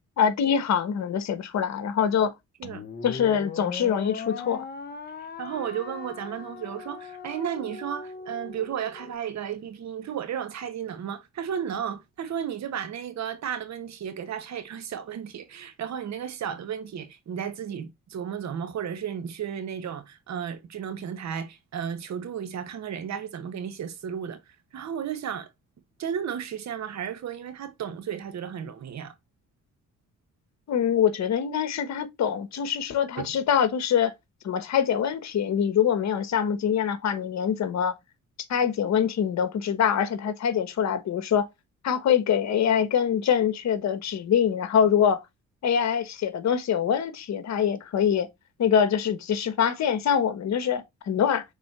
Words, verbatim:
呃第一行可能就写不出来，然后就是就是总是容易出错。然后我就问过咱班同学，我说，哎，那你说，嗯，比如说我要开发一个 A P P， 你说我这种菜鸡能吗？他说能，他说你就把那个大的问题给它拆解成小问题，然后你那个小的问题你再自己琢磨琢磨，或者是你去那种呃智能平台呃求助一下，看看人家是怎么给你写思路的。然后我就想，真的能实现吗？还是说因为他懂，所以他觉得很容易啊？嗯，我觉得应该是他懂，就是说他知道就是怎么拆解问题。你如果没有项目经验的话，你连怎么拆解问题你都不知道，而且他拆解出来，比如说他会给 A I 更正确的指令，然后如果 A I 写的东西有问题，他也可以那个就是及时发现。像我们就是很多